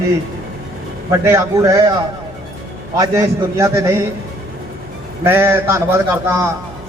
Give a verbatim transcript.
ਵੱਡੇ ਆਗੂ ਰਹੇ ਆ, ਅੱਜ ਇਸ ਦੁਨੀਆ ਤੇ ਨਹੀਂ। मैं धन्नवाद करता